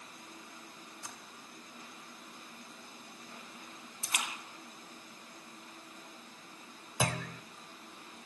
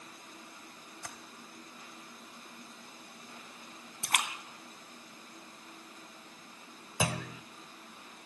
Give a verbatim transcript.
(no speech)